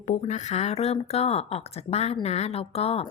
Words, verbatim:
ปุ๊กนะคะเริ่มก็ออกจากบ้านนะแล้วก็